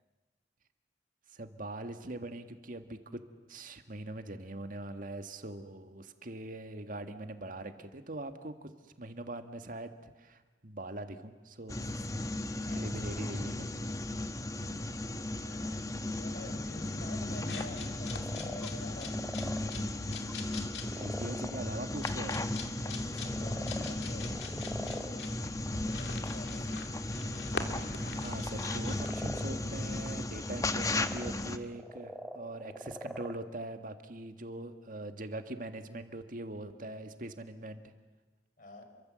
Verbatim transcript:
सब बाल इसलिए बने हैं क्योंकि अभी कुछ महीनों में जनेब होने वाला है, सो उसके रिगार्डिंग मैंने बढ़ा रखे थे, तो आपको कुछ महीनों बाद मैं शायद बाला दिखूं, सो उसके लिए भी रेडी रहिएगा। एसडीएम से क्या दवा पूछ रहे हो? हाँ सर, दो फंक्शंस होते हैं, डेटा इंटीग्रिटी होती है एक, और एक्सेस कंट्रोल होता है। बाकी जो अ, जगह की मैनेजमेंट होती है वो होता है स्पेस मैनेजमेंट।